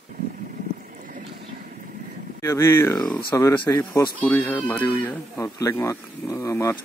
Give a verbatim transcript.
अभी सवेरे से ही फोर्स पूरी है, भरी हुई है और फ्लैग मार्च